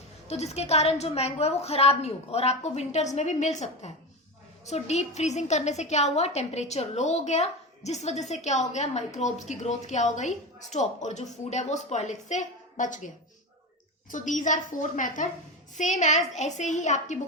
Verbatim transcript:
तो जिसके कारण जो मैंगो है वो खराब नहीं होगा और आपको विंटर्स में भी मिल सकता है। सो डीप फ्रीजिंग करने से क्या हुआ, टेम्परेचर लो हो गया, जिस वजह से क्या हो गया, माइक्रोब्स की ग्रोथ क्या हो गई, स्टॉप, और जो फूड है वो स्पॉइलेज से बच गया। So these are four method, same as ऐसे ही आपकी बुक